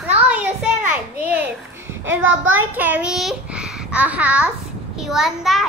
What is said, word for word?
No, you say like this. If a boy carry a house, he won't die.